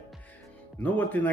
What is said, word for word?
Ну вот иногда